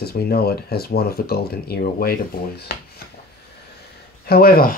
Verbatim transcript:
as we know it as one of the Golden Era Wader boys. However,